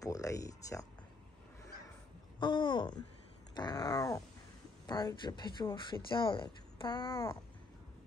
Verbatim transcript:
补了一觉。哦，宝，宝一直陪着我睡觉来着，宝。